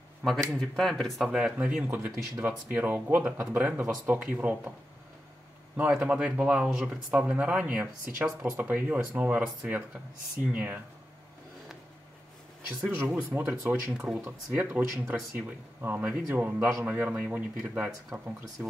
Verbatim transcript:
Магазин VIPtime представляет новинку две тысячи двадцать первого года от бренда Восток Европа. Но эта модель была уже представлена ранее, сейчас просто появилась новая расцветка, синяя. Часы вживую смотрятся очень круто, цвет очень красивый. На видео даже, наверное, его не передать, как он красиво